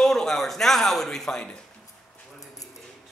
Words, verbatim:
Total hours. Now how would we find it?